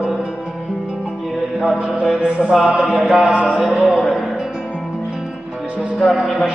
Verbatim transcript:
Io faccio presto fatemi a casa, Signore, i suoi scarni